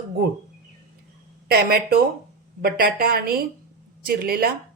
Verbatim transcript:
गूळ, टॅमॅटो, बटाटा आणि चिरलेला